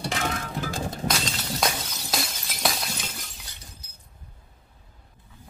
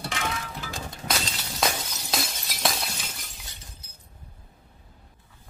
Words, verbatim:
(no speech)